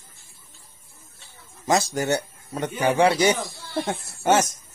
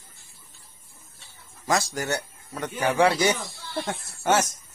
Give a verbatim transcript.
Mas derek menurut gambar nggih. Mas